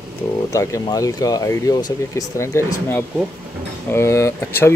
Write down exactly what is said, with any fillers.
तो ताकि माल का आइडिया हो सके किस तरह का। इसमें आपको अच्छा भी